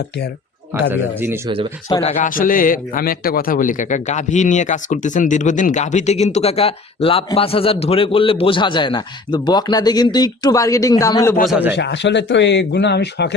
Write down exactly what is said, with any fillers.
জিনিস হয়ে যাবে। তো কাকা আসলে আমি একটা কথা বলি কাকা, গাভী নিয়ে কাজ করতেছেন দীর্ঘদিন, গাভীতে কিন্তু কাকা লাভ পাঁচ হাজার ধরে করলে বোঝা যায় না, কিন্তু বকনাতে কিন্তু একটু বার্গেটিং দাম হলে বোঝা যায়। আসলে তো এই গুণ আমি